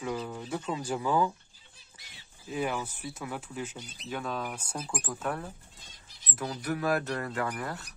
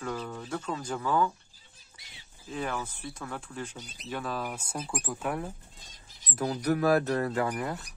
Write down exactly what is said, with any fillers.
couple de plomb diamant. Et ensuite, on a tous les jeunes. Il y en a cinq au total, dont deux mâles de l'année dernière.